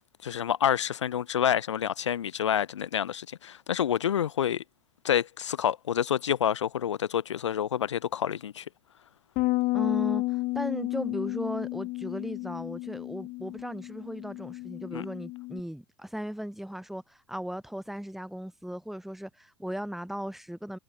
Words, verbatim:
就是什么二十分钟之外，什么两千米之外，就那那样的事情。但是我就是会在思考，我在做计划的时候，或者我在做决策的时候，我会把这些都考虑进去。嗯，但就比如说，我举个例子啊，我却我我不知道你是不是会遇到这种事情，就比如嗯说你你三月份计划说啊，我要投三十家公司，或者说是我要拿到十个的